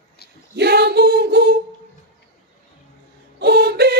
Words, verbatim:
ya Mungu.